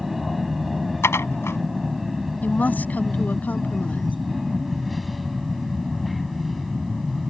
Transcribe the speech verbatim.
You must come to a compromise.